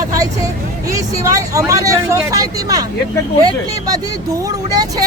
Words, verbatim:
થાય છે. એ સિવાય અમારે સોસાયટીમાં એટલી બધી ધૂળ ઉડે છે.